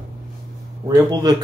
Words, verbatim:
We're able to